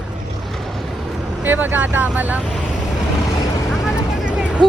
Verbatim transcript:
हे बघा आता आम्हाला